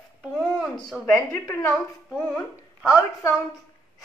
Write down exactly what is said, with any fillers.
spoon. So when we pronounce spoon, how it sounds?